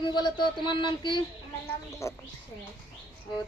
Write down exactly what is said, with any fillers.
তুমি বলো তো তোমার নাম কি? আমার নাম বিশ্বাস। ও